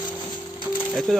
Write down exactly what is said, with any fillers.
Esto